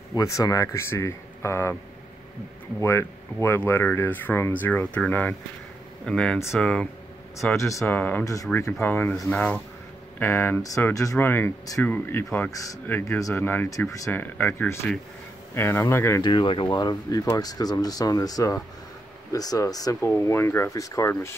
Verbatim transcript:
with some accuracy uh, what what letter it is from zero through nine. And then so so I just uh, I'm just recompiling this now, and so just running two epochs, it gives a ninety-two percent accuracy. And I'm not gonna do like a lot of epochs because I'm just on this uh, this uh, simple one graphics card machine.